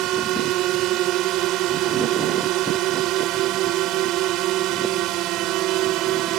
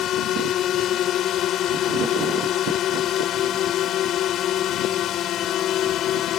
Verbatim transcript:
(no speech)